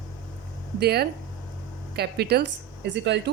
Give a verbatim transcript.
their capitals is equal to